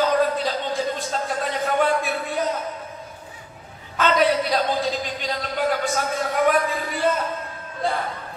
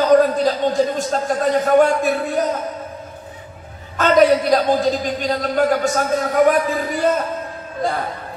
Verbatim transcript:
Orang tidak mau jadi ustadz katanya khawatir ria. Ada yang tidak mau jadi pimpinan lembaga pesantren khawatir ria. Nah,